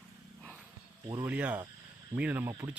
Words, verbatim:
ஒரு வழியாக மீனை நம்ம பிடிச்சி